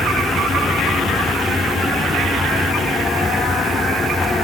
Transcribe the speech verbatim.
(no speech)